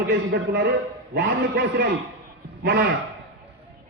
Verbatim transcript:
Case పెట్టుకున్నారు. వారి కోసం మన